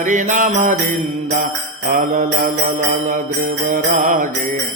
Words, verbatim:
ಹರಿನಾಮದಿಂದ ಅಲಲಲಲಲ ಧ್ರುವರಾಜೆ